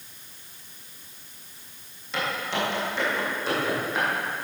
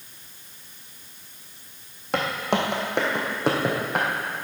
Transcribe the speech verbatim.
(no speech)